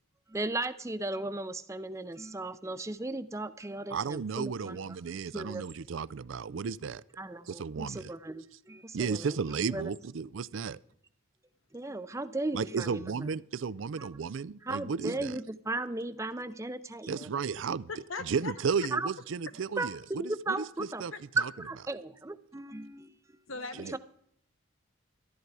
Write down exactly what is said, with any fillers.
They lied to you that a woman was feminine and soft. No, she's really dark, chaotic. I don't know what a woman is. I don't know what you're talking about. What is that? I know. What's a woman? What's yeah, a it's woman? Just a label. What's that? Yeah, how dare you? Like, is a woman? Is a woman a woman? How like, what dare is that? You define me by my genitalia? That's right. How genitalia? What's genitalia? What is what is this stuff you talking about? So that. Gen-